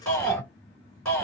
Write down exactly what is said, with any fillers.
Oh!